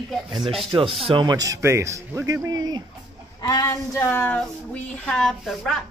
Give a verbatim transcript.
And there's still so much space. Look at me. And uh, we have the wrap